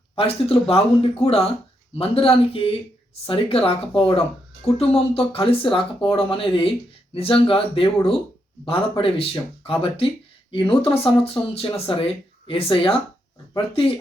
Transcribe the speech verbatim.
పరిస్థితులు బాగుండి కూడా మందిరానికి సరిగ్గా రాకపోవడం, కుటుంబంతో కలిసి రాకపోవడం అనేది నిజంగా దేవుడు బాధపడే విషయం. కాబట్టి ఈ నూతన సంవత్సరం నుంచైనా సరే యేసయ్య ప్రతి